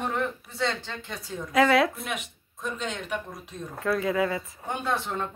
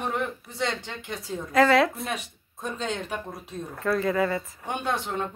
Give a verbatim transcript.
Onu güzelce kesiyoruz. Evet. Güneş gölge yerde kurutuyoruz. Gölgede evet. Ondan sonra